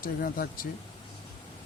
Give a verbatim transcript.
এখানে থাকছি।